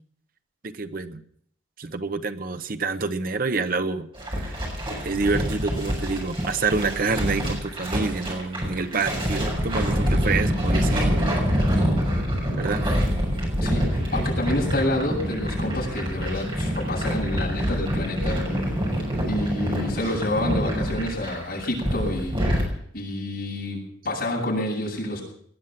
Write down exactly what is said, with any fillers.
de que, bueno, yo tampoco tengo así tanto dinero y ya luego es divertido, como te digo, asar una carne ahí con tu familia, ¿no? En el patio, tomando un refresco y así, ¿verdad? Sí, aunque también está el lado de los compas que de verdad sus papás eran en la neta del planeta y se los llevaban de vacaciones a, a Egipto y, y pasaban con ellos y los